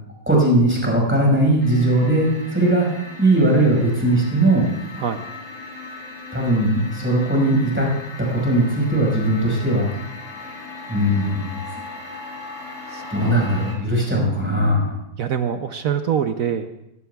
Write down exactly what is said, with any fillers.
個人にしかわからない事情で、それがいい悪いは別にしても、はい、多分そこに至ったことについては自分としては、うん、どうなんだろう、許しちゃうのかな。いやでもおっしゃる通りで、